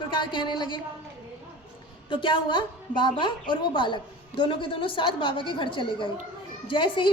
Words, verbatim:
तो क्या कहने लगे, तो क्या हुआ, बाबा और वो बालक दोनों के दोनों साथ बाबा के घर चले गए। जैसे ही